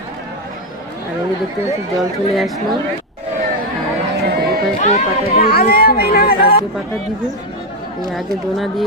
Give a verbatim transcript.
আর এই দেখতে পাচ্ছি জল চলে আসলো, পাতা দিয়ে দিয়েছে, পাতা দিবে। এই আগে দোনা দিয়ে